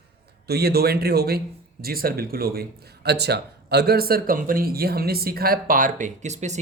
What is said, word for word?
तो ये दो एंट्री हो गई जी सर, बिल्कुल हो गई। अच्छा, अगर सर कंपनी, ये हमने सीखा है पार पे, किस पे